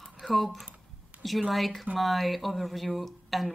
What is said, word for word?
Hope you like my overview and